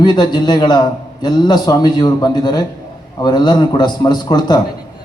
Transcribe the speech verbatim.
ವಿವಿಧ ಜಿಲ್ಲೆಗಳ ಎಲ್ಲ ಸ್ವಾಮೀಜಿಯವರು ಬಂದಿದ್ದಾರೆ. ಅವರೆಲ್ಲರನ್ನು ಕೂಡ ಸ್ಮರಿಸ್ಕೊಳ್ತಾ